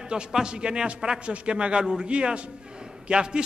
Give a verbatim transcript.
το σπάσει και νέας πράξεως και μεγαλουργίας, και αυτή